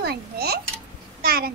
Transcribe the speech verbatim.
வந்து காரம்